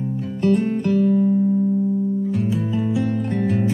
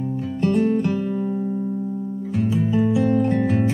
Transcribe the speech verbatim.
(no speech)